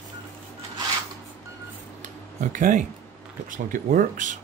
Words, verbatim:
Okay, looks like it works.